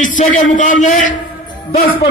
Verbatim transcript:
इससे के मुकाबले दस